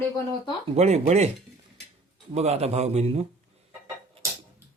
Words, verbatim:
बनवतो बळे बळे बघा आता भाऊ बहिणीनो